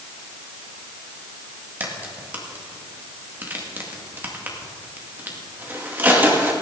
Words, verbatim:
(no speech)